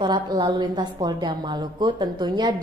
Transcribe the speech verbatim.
Direktorat Lalu Lintas Polda Maluku tentunya